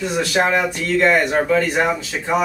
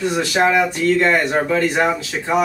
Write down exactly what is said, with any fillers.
This is a shout out to you guys, our buddies out in Chicago.